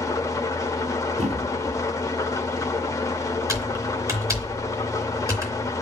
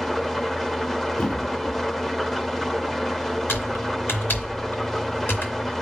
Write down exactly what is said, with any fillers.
(no speech)